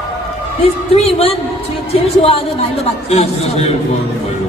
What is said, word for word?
This three, one, 제일 좋아하는 말로 맞추시죠. 네, 제가 제일 좋아하는 말로.